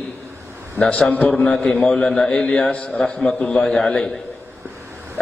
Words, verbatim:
na sampurna kay Maulana Ilyas rahmatullahi alayh.